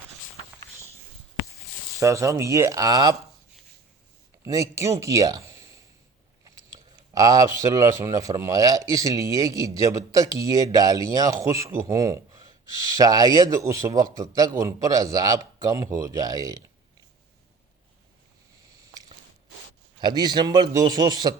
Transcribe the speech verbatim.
ससम ये आपने क्यों किया? आप सल्लल्लाहु अलैहि वसल्लम ने फरमाया, इसलिए कि जब तक ये डालियाँ खुश्क हों शायद उस वक्त तक उन पर अजाब कम हो जाए। हदीस नंबर दो सौ सत्तर